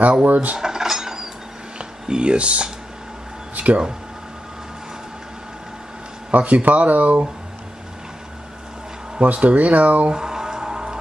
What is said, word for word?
outwards. Yes. Let's go. Occupado. Monsterino.